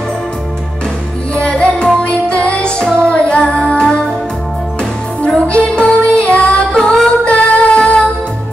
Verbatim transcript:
Jeden mój wyszło ja, drugi mój ja podam.